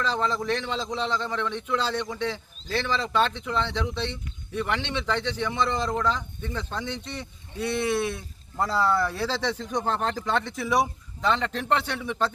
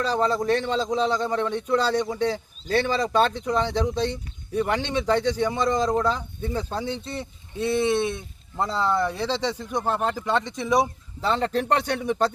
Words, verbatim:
కూడా వాళ్ళకు లేని వాళ్ళ కులాలకు మరి ఇచ్చుడా లేకుంటే లేని వాళ్ళకు ప్లాట్లు ఇచ్చుడా అనేవి జరుగుతాయి. ఇవన్నీ మీరు దయచేసి ఎంఆర్ఓ గారు కూడా దీని మీద స్పందించి ఈ మన ఏదైతే సిక్స్ పార్టీ ప్లాట్లు ఇచ్చిందో దాంట్లో టెన్ పర్సెంట్ మీరు